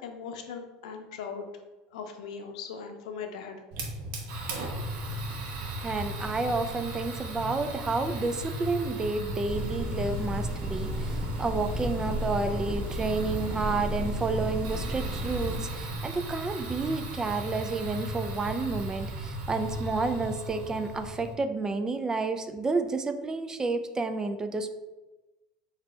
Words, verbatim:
emotional and proud of me also and for my dad. And I often think about how disciplined their daily life must be. Uh, waking up early, training hard, and following the strict rules. And they can't be careless even for one moment. One small mistake can affect many lives. This discipline shapes them into the